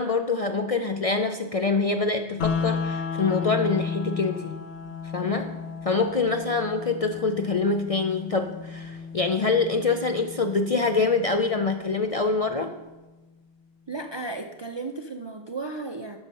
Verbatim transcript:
برضو ممكن هتلاقيها نفس الكلام، هي بدأت تفكر في الموضوع من ناحيتك انتي، فاهمة؟ فممكن مثلا ممكن تدخل تكلمك تاني. طب يعني هل انت مثلا انت صدتيها جامد قوي لما اتكلمت اول مرة؟ لا اتكلمت في الموضوع يعني